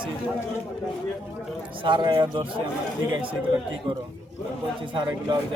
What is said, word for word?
sir ধরছে, জিজ্ঞাসা এগুলো কি করো, বলছি স্যার এগুলো